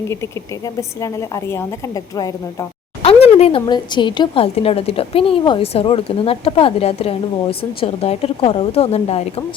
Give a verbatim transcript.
കിട്ടി കിട്ടിയ ബസ്സിലാണെങ്കിലും അറിയാവുന്ന കണ്ടക്ടറായിരുന്നു കേട്ടോ. അങ്ങനെ നമ്മൾ ചേറ്റോ പാലത്തിൻ്റെ അവിടെ എത്തിട്ടോ. പിന്നെ ഈ വോയിസ് ഓവർ കൊടുക്കുന്നത് നട്ടപ്പാതിരാത്രിയാണ്. വോയിസും ചെറുതായിട്ടൊരു കുറവ് തോന്നുന്നുണ്ടായിരിക്കും.